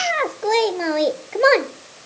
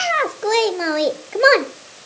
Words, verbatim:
Ah, squeeze, Molly. Come on.